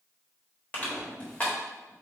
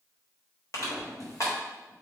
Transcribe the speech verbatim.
(no speech)